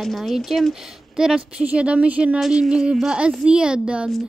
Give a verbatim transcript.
No, jedziemy, teraz przesiadamy się na linię chyba S jeden.